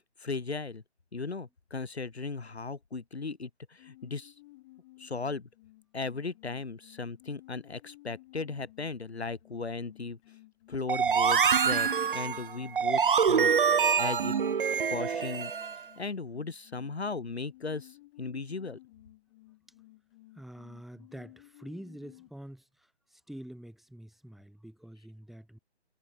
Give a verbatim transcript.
fragile, you know, considering how quickly it dissolved every time something unexpected happened, like when the floorboard cracked and we both froze as if pushing and would somehow make us invisible. Uh, that freeze response still makes me smile because in that